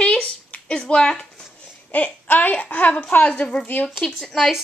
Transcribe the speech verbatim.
base is black. It, I have a positive review. It keeps it nice